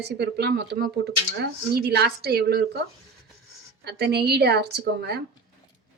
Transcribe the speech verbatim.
அரிசி பருப்புலாம் மொத்தமாக போட்டுக்கோங்க. மீதி லாஸ்ட்டாக எவ்வளோ இருக்கோ அத்தனை ஈடு அரைச்சிக்கோங்க.